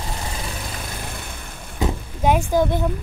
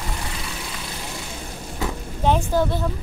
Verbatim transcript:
guys तो अभी हम